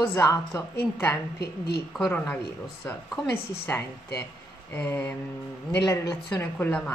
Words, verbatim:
sposato in tempi di coronavirus. Come si sente ehm, nella relazione con la